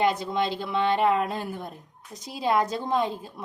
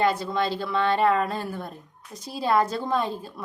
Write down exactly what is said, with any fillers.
രാജകുമാരികമാരാണ് എന്ന് പറയും. പക്ഷെ ഈ രാജകുമാരി